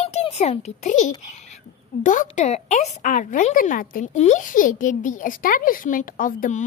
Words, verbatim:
nineteen seventy-three, Doctor S R Ranganathan initiated the establishment of the